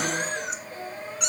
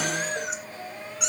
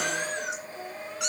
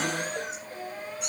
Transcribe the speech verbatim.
(no speech)